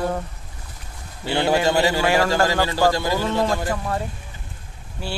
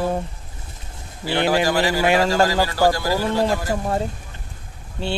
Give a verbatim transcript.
മീനുണ്ടെന്ന് തോന്നുന്നു മച്ചന്മാര്.